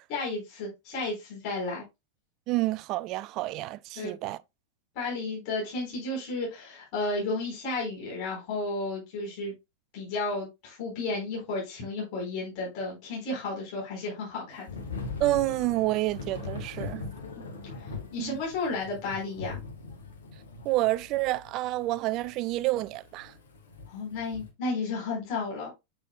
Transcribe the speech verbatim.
下一次，下一次再来。嗯，好呀，好呀，期对，待。巴黎的天气就是，呃，容易下雨，然后就是比较突变，一会儿晴一会儿阴的。等天气好的时候，还是很好看的。嗯，我也觉得是。你什么时候来的巴黎呀？我是啊，我好像是一六年吧。哦，那那也是很早了。